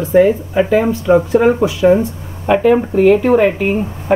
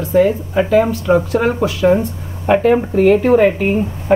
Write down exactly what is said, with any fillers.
says attempt structural questions, attempt creative writing,